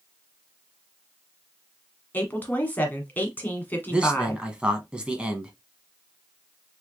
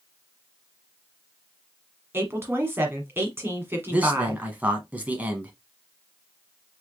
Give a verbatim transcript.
April twenty-seventh, eighteen fifty-five. This, then, I thought, is the end.